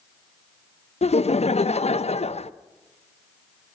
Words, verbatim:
(no speech)